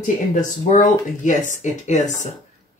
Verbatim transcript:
In this world, yes, it is.